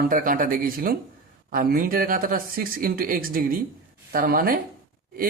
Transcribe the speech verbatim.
ঘন্টার কাঁটা দেখিয়েছিলাম, আর মিনিটের কাঁটাটা সিক্স ইন্টু এক্স ডিগ্রি, তার মানে